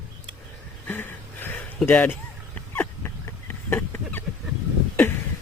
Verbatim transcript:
daddy